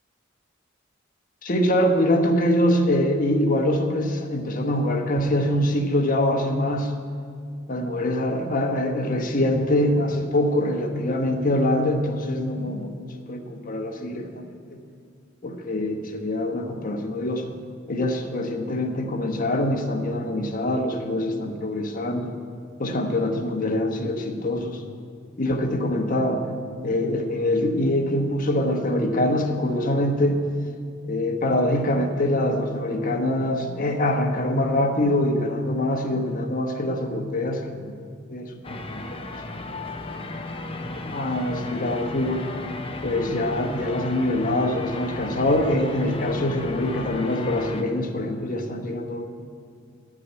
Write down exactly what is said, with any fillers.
Sí, claro, mira tú que ellos, eh, i- igual los hombres empezaron a jugar casi hace un siglo ya o hace más, las mujeres a- a- a- reciente, hace poco relativamente hablando, entonces no, no, no, no se puede comparar así directamente porque sería una comparación odiosa. Ellas recientemente comenzaron y están bien organizadas, los clubes están progresando, los campeonatos mundiales han sido exitosos. Y lo que te comentaba, eh, el nivel eh, que impuso las norteamericanas, que curiosamente, eh, paradójicamente las norteamericanas eh, arrancaron más rápido y ganando más y dominando más que las europeas, que normalmente suelen tener otras más tirado pues ya, ya las han nivelado, ya las han alcanzado. Eh, en el caso de Sudamérica también las brasileñas, por ejemplo, ya están llegando